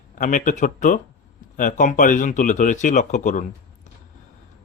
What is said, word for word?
আমি একটা ছোট্ট কম্পারিজন তুলে ধরেছি, লক্ষ্য করুন।